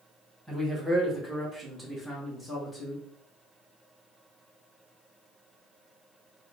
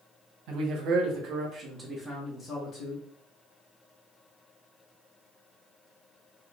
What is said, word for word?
And we have heard of the corruption to be found in solitude.